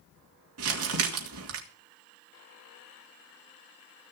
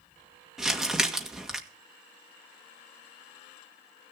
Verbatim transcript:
(no speech)